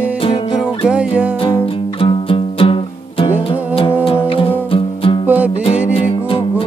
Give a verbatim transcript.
другая, я по берегу